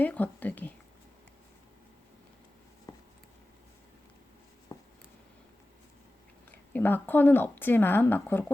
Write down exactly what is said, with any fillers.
겉뜨기. 마커는 없지만 마커로